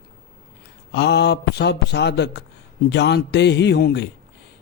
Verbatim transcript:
आप सब साधक जानते ही होंगे